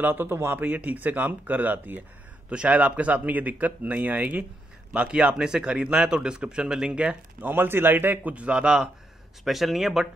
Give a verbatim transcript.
चलाते हो तो वहां पे ये ठीक से काम कर जाती है, तो शायद आपके साथ में ये दिक्कत नहीं आएगी। बाकी आपने इसे खरीदना है तो डिस्क्रिप्शन में लिंक है। नॉर्मल सी लाइट है, कुछ ज़्यादा स्पेशल नहीं है, बट